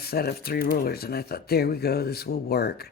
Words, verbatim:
set of three rulers, and I thought, there we go, this will work.